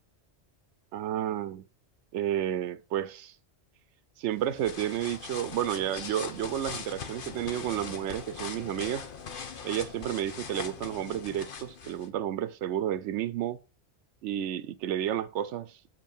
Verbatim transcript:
Ah, eh, pues siempre se tiene dicho, bueno, ya yo, yo con las interacciones que he tenido con las mujeres que son mis amigas, ellas siempre me dicen que le gustan los hombres directos, que le gustan los hombres seguros de sí mismos y, y que le digan las cosas